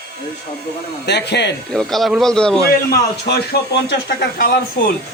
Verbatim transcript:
দেখেন কালারফুল মাল তো কোয়েল মাল ছয়শো পঞ্চাশ টাকার কালারফুল।